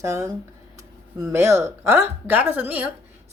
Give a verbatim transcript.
some milk. Huh? Got us some milk.